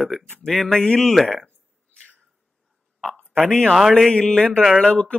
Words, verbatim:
ஏன்னா இல்லை, தனி ஆளே இல்லைன்ற அளவுக்கு